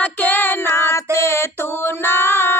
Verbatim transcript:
के नाते तू ना